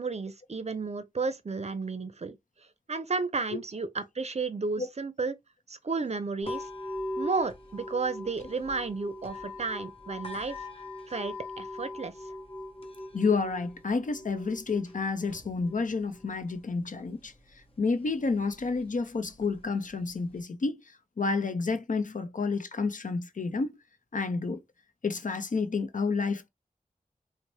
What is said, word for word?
memories even more personal and meaningful. And sometimes you appreciate those simple school memories more because they remind you of a time when life felt effortless. You are right. I guess every stage has its own version of magic and challenge. Maybe the nostalgia for school comes from simplicity, while the excitement for college comes from freedom and growth. It's fascinating how life